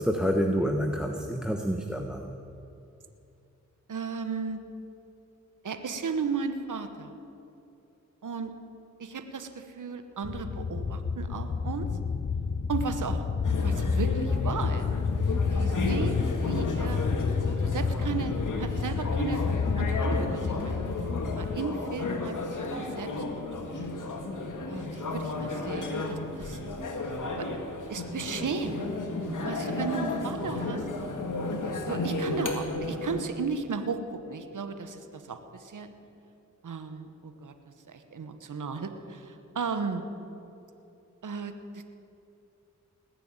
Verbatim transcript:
Das ist der Teil, den du ändern kannst. Den kannst du nicht ändern. Ähm, er ist ja nun mein Vater. Und ich habe das Gefühl, andere beobachten auch uns. Und was auch was wirklich wahr ist. Sie, sie, äh, selbst keine, hat selber keine Kontrolle über sich. Aber im Film hat sie selbst würde ich das sehen. Das ist beschämend. Weißt du, wenn du einen Vater hast, und ich kann ja auch, ich kann zu ihm nicht mehr hochgucken. Ich glaube, das ist das auch ein bisschen. Ähm, oh Gott, das ist echt emotional. Ähm, äh,